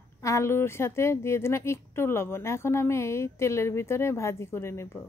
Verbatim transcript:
আলুর সাথে দিয়ে দিলাম একটু লবণ। এখন আমি এই তেলের ভিতরে ভাজি করে নেব।